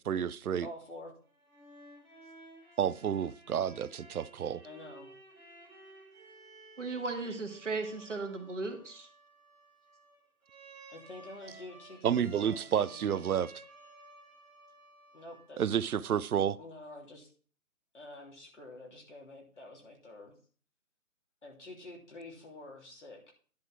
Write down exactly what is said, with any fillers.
for your straight? All four. All four. God, that's a tough call. I know. What do you want to use the straights instead of the balutes? I think I'm going to do two. How many balut spots do you have left? Nope. Is this your first roll? No, I just, uh, I'm screwed. I just got my, that was my third. I have two, two, three, four, six.